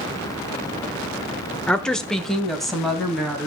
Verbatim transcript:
After speaking of some other matters,